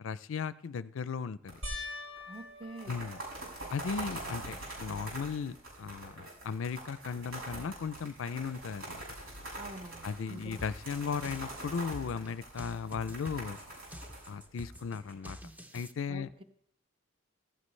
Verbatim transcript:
రష్యాకి దగ్గరలో ఉంటది. ఓకే. హ్మ్. అది అంటే నార్మల్ ఆహ్, అమెరికా ఖండం కన్నా కొంచెం పైనుంటదది. అవును. అది ఈ నిజమే. రష్యన్ వార్ అయినప్పుడు అమెరికా వాళ్ళు ఆహ్, తీసుకున్నారనమాట. అయితే ఓకే.